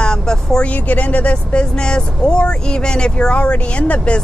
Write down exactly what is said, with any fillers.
um, before you get into this business, or even if you're already in the business